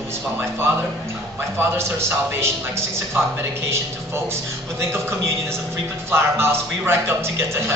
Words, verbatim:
It's about my father. My father serves salvation like six o'clock medication to folks who think of communion as a frequent flyer mouse we rack up to get to heaven.